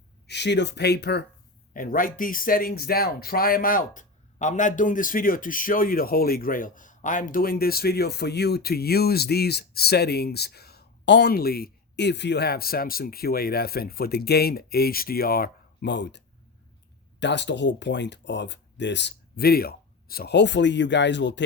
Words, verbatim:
sheet of paper and write these settings down. Try them out. I'm not doing this video to show you the Holy Grail. I'm doing this video for you to use these settings only if you have Samsung Q eight F N for the game H D R mode. That's the whole point of this video. So hopefully you guys will take